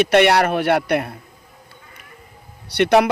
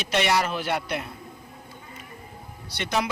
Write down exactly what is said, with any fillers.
तैयार हो जाते हैं। सितंबर